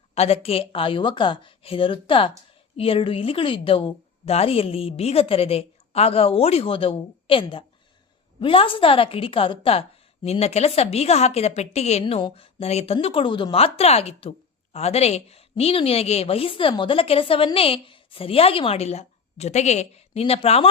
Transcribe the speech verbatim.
ಅದಕ್ಕೆ ಆ ಯುವಕ ಹೆದರುತ್ತಾ, ಎರಡು ಇಲಿಗಳು ಇದ್ದವು, ದಾರಿಯಲ್ಲಿ ಬೀಗ ತೆರೆದೆ, ಆಗ ಓಡಿ ಹೋದವು ಎಂದ. ವಿಳಾಸದಾರ ಕಿಡಿಕಾರುತ್ತಾ, ನಿನ್ನ ಕೆಲಸ ಬೀಗ ಹಾಕಿದ ಪೆಟ್ಟಿಗೆಯನ್ನು ನನಗೆ ತಂದುಕೊಡುವುದು ಮಾತ್ರ ಆಗಿತ್ತು. ಆದರೆ ನೀನು ನಿನಗೆ ವಹಿಸಿದ ಮೊದಲ ಕೆಲಸವನ್ನೇ ಸರಿಯಾಗಿ ಮಾಡಿಲ್ಲ. ಜೊತೆಗೆ ನಿನ್ನ ಪ್ರಾಮಾಣಿಕ